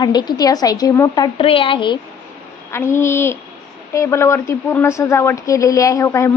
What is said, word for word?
भांडे किती असायचे. मोठा ट्रे आहे आणि टेबलवरती पूर्ण सजावट केलेली आहे. हो काय